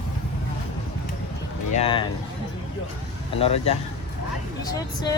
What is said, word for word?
Ayan. Ano radya? T-shirt, sir.